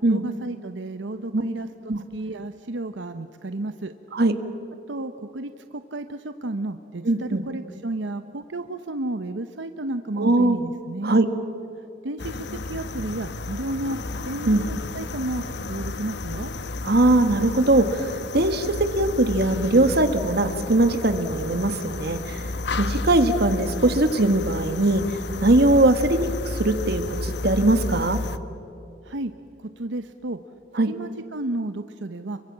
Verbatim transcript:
動画うん。サイトで朗読イラスト付きや資料が見つかります。はい。あと、国立国会図書館のデジタルうんうん。コレクションや公共放送のウェブサイトなんかあも便利ですあ、はね。い。電子書籍アプリや無料の家庭うん。向けサイトも活用できますよ。ああ、なるほど。電子書籍アプリや無料サイトなら隙間時間にも読めますよね。短い時間で少しずつ読む場合に内容を忘れにくくするっていうコツってありますか？はい、コツですと、はい。隙間時間の読書では